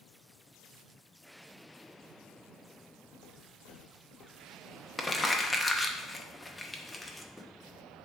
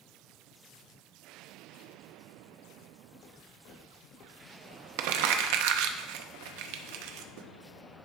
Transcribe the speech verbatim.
(no speech)